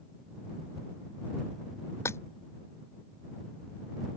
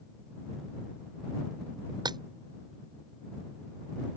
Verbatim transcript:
(no speech)